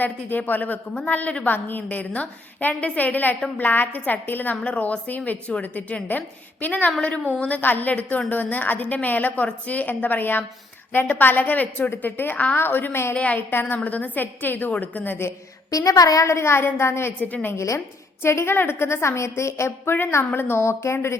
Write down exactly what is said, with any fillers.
അടുത്ത് ഇതേപോലെ വെക്കുമ്പോൾ നല്ലൊരു ഭംഗി ഉണ്ടായിരുന്നു. രണ്ട് സൈഡിലായിട്ടും ബ്ലാക്ക് ചട്ടിയിൽ നമ്മൾ റോസയും വെച്ച് കൊടുത്തിട്ടുണ്ട്. പിന്നെ നമ്മളൊരു മൂന്ന് കല്ലെടുത്ത് കൊണ്ടുവന്ന് അതിൻ്റെ മേലെ കുറച്ച് എന്താ പറയുക രണ്ട് പലക വെച്ച് കൊടുത്തിട്ട് ആ ഒരു മേലെയായിട്ടാണ് നമ്മളിതൊന്ന് സെറ്റ് ചെയ്ത് കൊടുക്കുന്നത്. പിന്നെ പറയാനുള്ളൊരു കാര്യം എന്താണെന്ന് വെച്ചിട്ടുണ്ടെങ്കിൽ ചെടികൾ എടുക്കുന്ന സമയത്ത് എപ്പോഴും നമ്മൾ നോക്കേണ്ട ഒരു